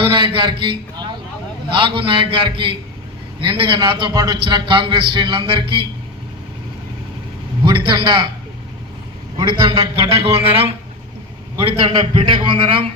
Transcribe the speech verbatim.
నాయక్ గారికి నాగు నాయక్ గారికి నిండుగా నాతో పాటు వచ్చిన కాంగ్రెస్ శ్రేణులందరికీ గుడితండ గుడితండ గడ్డకు వందనం, గుడితండ బిడ్డకు వందనం.